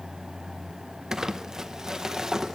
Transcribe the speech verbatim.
(no speech)